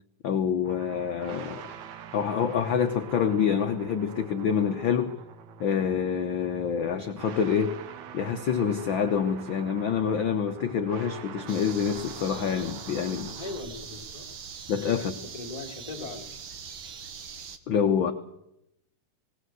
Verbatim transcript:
أو آه، أو أو أو حاجة تفكرك بيه. يعني الواحد بيحب يفتكر دايما الحلو، آه، عشان خاطر إيه، يحسسه بالسعادة ومت... يعني أنا أنا لما بفتكر الوحش بتشمئز نفسي بصراحة، يعني يعني ايوه لكن بتقفل. لكن الوحش هتزعل. لو